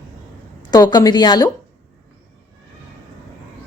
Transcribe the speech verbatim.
తోక మిరియాలు,